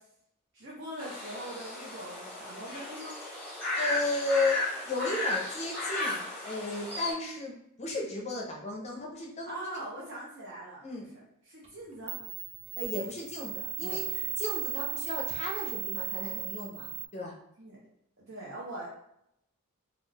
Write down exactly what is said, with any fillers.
直播的时候的那种感冒声吗？呃，有一点接近，呃，但是不是直播的打光灯，它不是灯。啊，我想起来了，嗯，是镜子。呃，也不是镜子，因为镜子它不需要插在什么地方它才能用嘛，对吧？对，对，我。